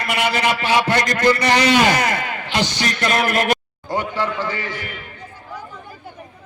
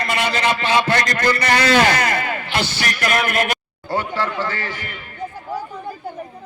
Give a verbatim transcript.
मना देना पाप है कि पुण्य है? अस्सी करोड़ लोगों उत्तर प्रदेश